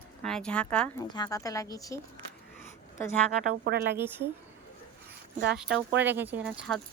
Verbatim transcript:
মানে ঝাঁকা, ঝাঁকাতে লাগিয়েছি। তো ঝাঁকাটা উপরে লাগিয়েছি, গাছটা উপরে রেখেছি, এখানে ছাদ